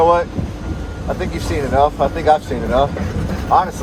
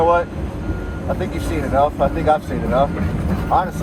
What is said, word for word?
know what? I think you've seen enough. I think I've seen enough. Honestly.